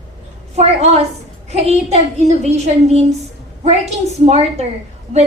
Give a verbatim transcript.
For us, creative innovation means working smarter with